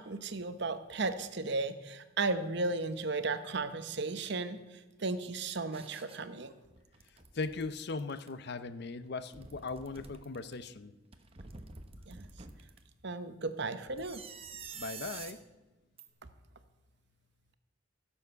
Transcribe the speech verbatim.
to you about pets today. I really enjoyed our conversation. Thank you so much for coming. Thank you so much for having me. It was a wonderful conversation. Yes. Um, goodbye for now. Bye bye.